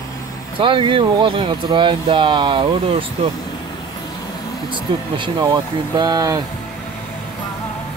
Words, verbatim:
Цаагийн угаалгын газар байна да. Өөрөө өөртөө эцдүүд машина аваад юм байна.